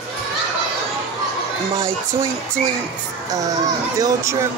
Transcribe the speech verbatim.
my twink twinks uh, field trip